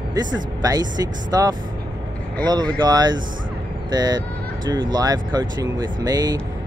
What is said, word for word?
This is basic stuff. A lot of the guys that do live coaching with me